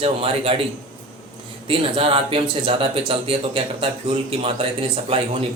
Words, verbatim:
जब हमारी गाड़ी तीन हज़ार आरपीएम से ज़्यादा पे चलती है तो क्या करता है, फ्यूल की मात्रा इतनी सप्लाई हो नहीं